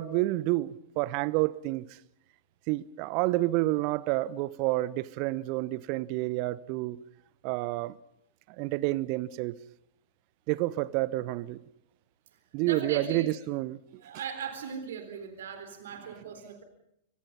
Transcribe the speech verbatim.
will do for hangout things. See, all the people will not uh, go for different zone, different area to uh, entertain themselves. They go for theater only. Do you, do you agree Definitely, this one? I absolutely agree with that. It's a matter of personal